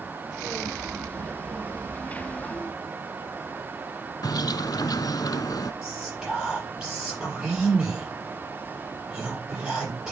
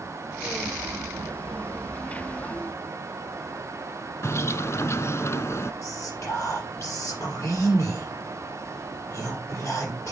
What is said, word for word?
Stop screaming, you blood